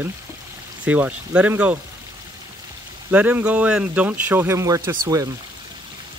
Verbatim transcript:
See, watch. Let him go. Let him go and don't show him where to swim.